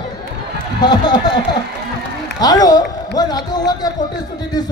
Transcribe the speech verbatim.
আৰু মই ৰাজহুৱাকে প্ৰতিশ্ৰুতি দিছো